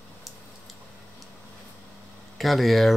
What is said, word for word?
Cagliari